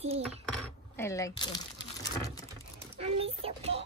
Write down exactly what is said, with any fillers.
tea. I like it. Mommy, so big.